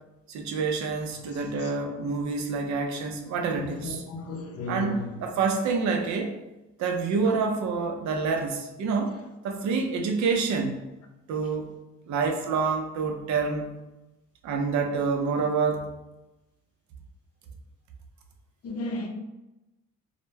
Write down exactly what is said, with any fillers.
situations to that uh, movies like actions, whatever it is. And the first thing like a the viewer of uh, the lens, you know, the free education to lifelong to term, and that uh, moreover